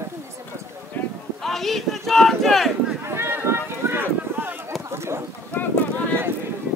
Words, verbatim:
Ahí, Giorgio!